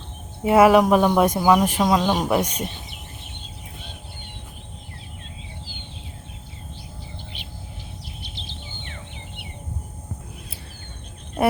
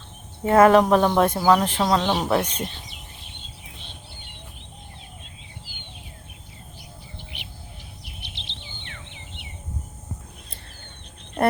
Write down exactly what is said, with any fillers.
ইয়া লম্বা লম্বা হয়েছে, মানুষ সমান লম্বা হয়েছে।